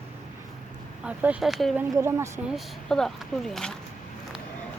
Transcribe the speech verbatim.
Arkadaşlar şöyle beni göremezseniz. O da dur ya.